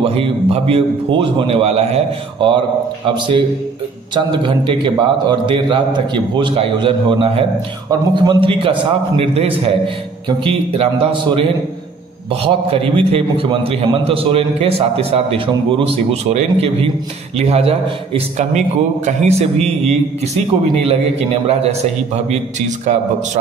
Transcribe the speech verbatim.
वही भव्य भोज होने वाला है और अब से चंद घंटे के बाद और देर रात तक ये भोज का आयोजन होना है। और मुख्यमंत्री का साफ निर्देश है, क्योंकि रामदास सोरेन बहुत करीबी थे मुख्यमंत्री हेमंत सोरेन के, साथ ही साथ देशों गुरु शिबू सोरेन के भी, लिहाजा इस कमी को कहीं से भी ये किसी को भी नहीं लगे कि नेमरा जैसे ही भव्य चीज का